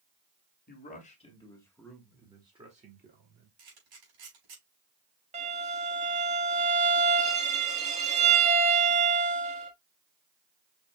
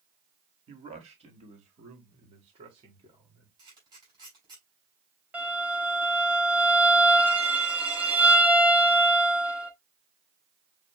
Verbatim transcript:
He rushed into his room in his dressing gown and